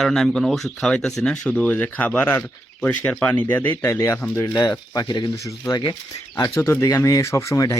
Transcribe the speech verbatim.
কারণে আমি কোনো ওষুধ খাওয়াইতেছি না, শুধু ওই যে খাবার আর পরিষ্কার পানি দিয়ে দিই, তাইলে আলহামদুলিল্লাহ পাখিরা কিন্তু সুস্থ থাকে। আর চতুর্দিকে আমি সবসময়